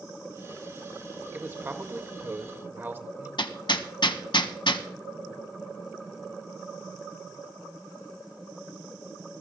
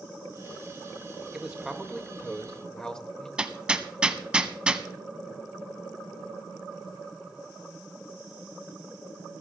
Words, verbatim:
It was probably composed whilst in India.